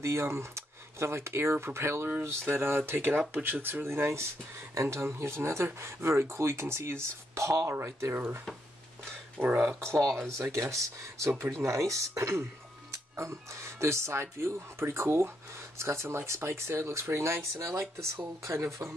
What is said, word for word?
The um, you have like air propellers that uh, take it up, which looks really nice. And um, here's another very cool. You can see his paw right there, or, or uh, claws, I guess. So pretty nice. um, there's side view, pretty cool. It's got some like spikes there. It looks pretty nice, and I like this whole kind of um.